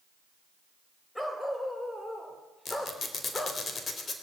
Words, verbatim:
(no speech)